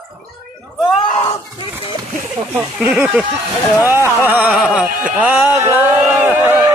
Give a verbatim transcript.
Oh, ah, claro.